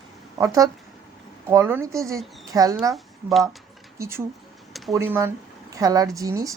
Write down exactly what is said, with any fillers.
অর্থাৎ কলোনিতে যে খেলনা বা কিছু পরিমাণ খেলার জিনিস